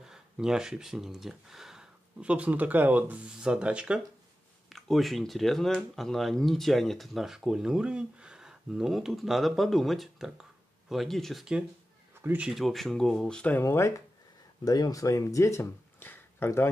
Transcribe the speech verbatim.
не ошибся нигде. Собственно, такая вот задачка. Очень интересная. Она не тянет на школьный уровень. Ну, тут надо подумать. Так, логически включить, в общем, голову. Ставим лайк, даем своим детям, когда